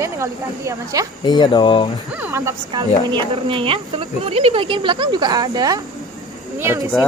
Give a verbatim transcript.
Tinggal diganti ya Mas ya? Iya dong. Hmm, mantap sekali ya. Miniaturnya ya. Terus kemudian di bagian belakang juga ada. Ini ada yang di sini